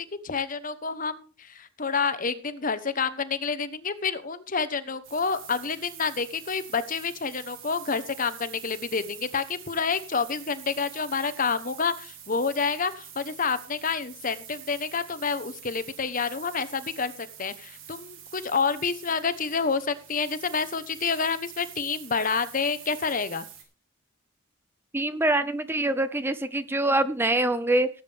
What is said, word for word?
कि छह जनों को हम थोड़ा एक दिन घर से काम करने के लिए दे देंगे, फिर उन छह जनों को अगले दिन ना देके कोई बचे हुए छह जनों को घर से काम करने के लिए भी दे देंगे, ताकि पूरा एक चौबीस घंटे का जो हमारा काम होगा वो हो जाएगा। और जैसा आपने कहा इंसेंटिव देने का, तो मैं उसके लिए भी तैयार हूँ, हम ऐसा भी कर सकते हैं। तुम कुछ और भी इसमें अगर चीजें हो सकती हैं, जैसे मैं सोची थी अगर हम इसमें टीम बढ़ा दें, कैसा रहेगा? टीम बढ़ाने में तो ये होगा कि जैसे कि जो अब नए होंगे